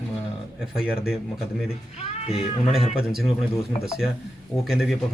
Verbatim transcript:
F I R ਦੇ ਮੁਕੱਦਮੇ ਦੇ, ਤੇ ਉਹਨਾਂ ਨੇ ਹਰਭਜਨ ਸਿੰਘ ਨੂੰ ਆਪਣੇ ਦੋਸਤ ਨੂੰ ਦੱਸਿਆ। ਉਹ ਕਹਿੰਦੇ ਵੀ ਆਪਾਂ